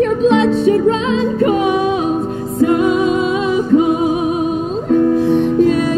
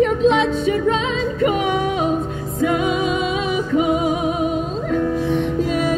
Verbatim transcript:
Your blood should run cold, so cold.